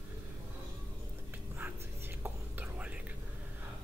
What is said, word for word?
пятнадцать секунд ролик.